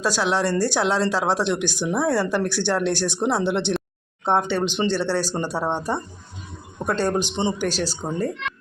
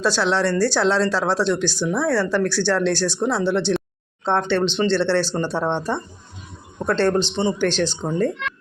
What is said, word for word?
అంతా చల్లారింది. చల్లారిన తర్వాత చూపిస్తున్నా. ఇదంతా మిక్సీ జార్లో వేసేసుకుని అందులో జీల ఒక హాఫ్ టేబుల్ స్పూన్ జీలకర్ర వేసుకున్న తర్వాత ఒక టేబుల్ స్పూన్ ఉప్పు వేసేసుకోండి.